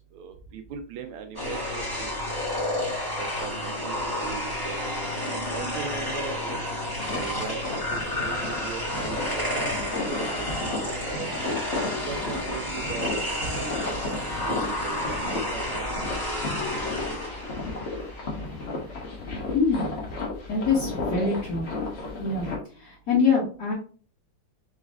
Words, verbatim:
So people blame animals for things that are easy to do. And also when the when it is easy to do because some person think the animals are not difficult, but these are not difficult. That is very true. Yeah. And yeah,